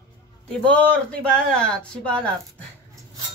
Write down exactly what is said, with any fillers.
Tibor, tibalat, sibalat.